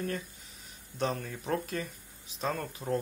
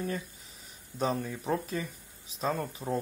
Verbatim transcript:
данные пробки станут ровными.